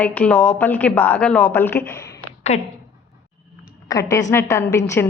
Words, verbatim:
Like లోపలికి బాగా లోపలికి కట్ కట్టేసినట్టు అనిపించింది.